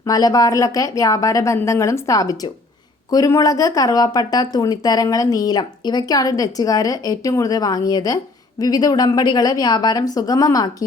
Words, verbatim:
മലബാറിലൊക്കെ വ്യാപാര ബന്ധങ്ങളും സ്ഥാപിച്ചു. കുരുമുളക്, കറുവാപ്പട്ട, തുണിത്തരങ്ങൾ, നീലം ഇവയ്ക്കാണ് ഡച്ചുകാർ ഏറ്റവും കൂടുതൽ വാങ്ങിയത്. വിവിധ ഉടമ്പടികൾ വ്യാപാരം സുഗമമാക്കി.